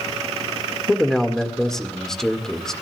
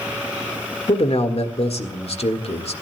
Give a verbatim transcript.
Put the nail on that base in the staircase.